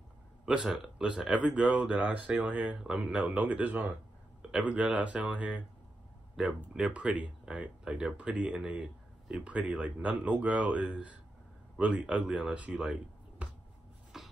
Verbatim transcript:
Listen, listen, every girl that I say on here, let me, no, don't get this wrong. Every girl that I say on here, they're they're pretty, right? Like, they're pretty and they, they pretty. Like, none, no girl is really ugly unless you, like,